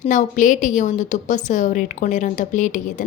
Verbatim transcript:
ನಾವು ಪ್ಲೇಟಿಗೆ ಒಂದು ತುಪ್ಪ ಸವರಿ ಇಟ್ಕೊಂಡಿರೋಂಥ ಪ್ಲೇಟಿಗೆ ಇದನ್ನು